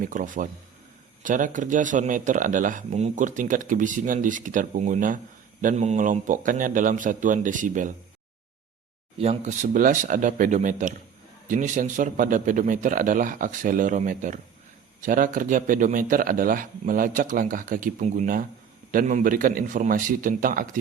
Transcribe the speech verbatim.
mikrofon. Cara kerja soundmeter adalah mengukur tingkat kebisingan di sekitar pengguna dan mengelompokkannya dalam satuan desibel. Yang kesebelas ada pedometer. Jenis sensor pada pedometer adalah akselerometer. Cara kerja pedometer adalah melacak langkah kaki pengguna dan memberikan informasi tentang aktivitas